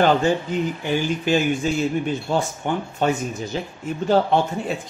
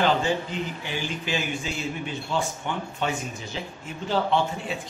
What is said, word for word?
Herhalde bir evlilik veya yüzde yirmi bir bas puan faiz indirecek. E, bu da altını etki